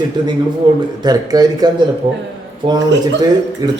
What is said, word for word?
ിട്ട് നിങ്ങൾ ഫോൺ തിരക്കായിരിക്കാം ചിലപ്പോ ഫോൺ വിളിച്ചിട്ട് എടുത്ത്